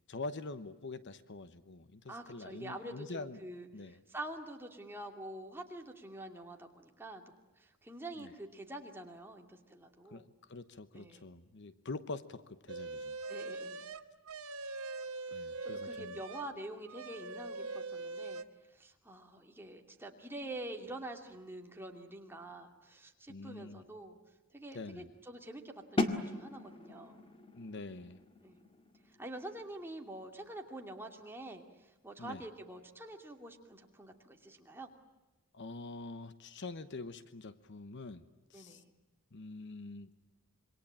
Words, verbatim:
저화질로는 못 보겠다 싶어 가지고 아 인터스텔라 그쵸. 이게 임 아무래도 좀 임대한 그 네. 사운드도 중요하고 화질도 중요한 영화다 보니까 또 굉장히 네. 그 대작이잖아요 그렇 인터스텔라도. 그렇죠, 예. 그렇죠. 이제 블록버스터급 대작이죠. 예예예. 네. 저도 그래서 그게 좀 영화 내용이 되게 인상 깊었었는데 '아 이게 진짜 미래에 일어날 수 있는 그런 일인가?' 음. 싶으면서도 되게 되게 네네. 저도 재밌게 봤던 영화 중 하나거든요. 네. 네. 아니면 선생님이 뭐 최근에 본 영화 중에 뭐 저한테 네. 이렇게 뭐 추천해 주고 싶은 작품 같은 거 있으신가요? 어 추천해 드리고 싶은 작품은 네네. 음